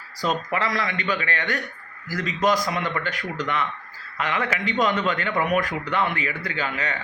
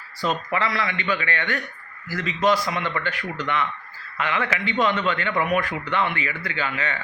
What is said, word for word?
So படம்லாம் கண்டிப்பாக கிடையாது, இது பிக் பாஸ் சம்மந்தப்பட்ட ஷூட்டு தான். அதனால் கண்டிப்பாக வந்து பார்த்திங்கன்னா ப்ரமோ ஷூட்டு தான் வந்து எடுத்திருக்காங்க